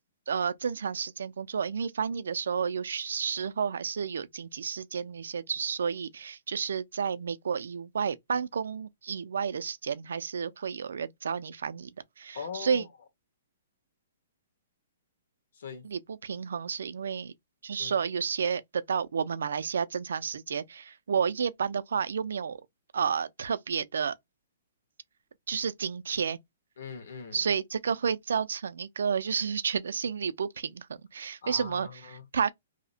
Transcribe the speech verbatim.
呃正常时间工作，因为翻译的时候有时候还是有紧急事件那些，所以就是在美国以外办公以外的时间，还是会有人找你翻译的。所以哦，所以你不平衡是因为就是是说有些得到我们马来西亚正常时间，我夜班的话又没有呃特别的，就是津贴。嗯嗯所以这个会造成一个就是觉得心理不平衡。为什么啊，他？